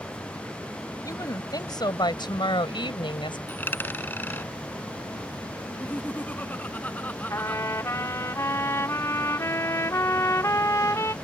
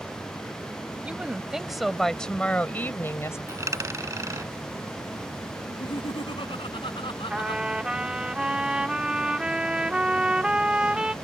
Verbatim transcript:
You wouldn't think so by tomorrow evening.